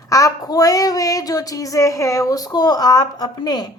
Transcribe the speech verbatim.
आप खोए हुए जो चीज़ें हैं उसको आप अपने